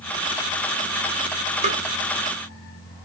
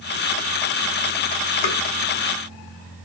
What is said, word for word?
(no speech)